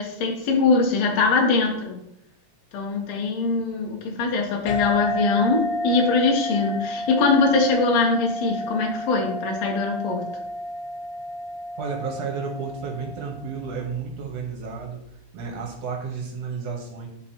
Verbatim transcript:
se sente seguro, você já está lá dentro. Então não tem o que fazer, é só pegar o avião e ir para o destino. E quando você chegou lá no Recife, como é que foi para sair do aeroporto? Olha, para sair do aeroporto foi bem tranquilo, é muito organizado, né? As placas de sinalizações